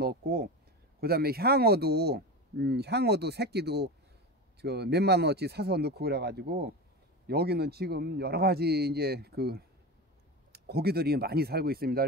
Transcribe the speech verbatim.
먹고, 그 다음에 향어도 음, 향어도 새끼도 저 몇만 원어치 사서 넣고 그래가지고 여기는 지금 여러 가지 이제 그 고기들이 많이 살고 있습니다.